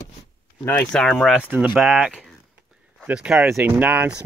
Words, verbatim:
Nice armrest in the back. This car is a non